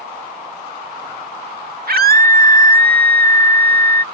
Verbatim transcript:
(no speech)